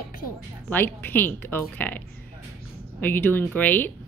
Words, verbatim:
Pink. Like pink, okay. Are you doing great?